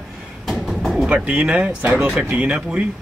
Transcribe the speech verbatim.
ऊपर टीन है, साइडों से टीन है पूरी।